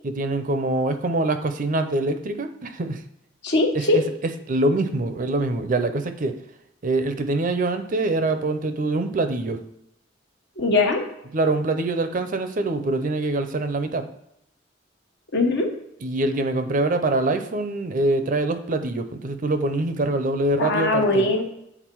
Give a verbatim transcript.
que tienen como, es como las cocinas de eléctrica. Sí, Es, es, sí. es lo mismo, es lo mismo. Ya, la cosa es que eh, el que tenía yo antes era, ponte tú, de un platillo. Ya. Claro, un platillo te alcanza en el celu, pero tiene que calzar en la mitad. Ujú. Y el que me compré ahora para el iPhone eh, trae dos platillos. Entonces tú lo ponís y carga el doble de rápido Ah, aparte. bueno.